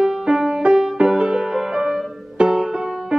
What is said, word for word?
(no speech)